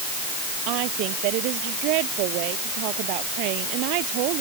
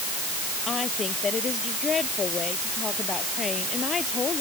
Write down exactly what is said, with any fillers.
I think that it is a dreadful way to talk about praying, and I told